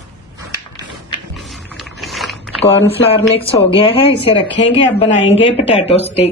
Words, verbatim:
Cornflour mix हो गया है, इसे रखेंगे। अब बनाएंगे पोटैटो स्टिक।